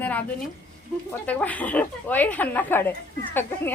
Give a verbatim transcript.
রাঁধুনি প্রত্যেকবার ওই রান্না করে যখনই